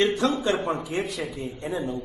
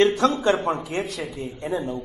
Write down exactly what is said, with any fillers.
તીર્થંકર પણ કહે છે કે એને નૌકા